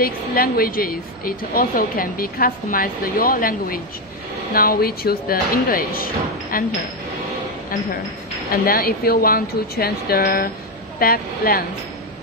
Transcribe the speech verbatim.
Six languages. It also can be customized your language. Now we choose the English. Enter. Enter. And then if you want to change the back length,